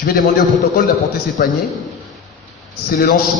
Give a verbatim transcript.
Je vais demander au protocole d'apporter ses paniers. C'est le lancement.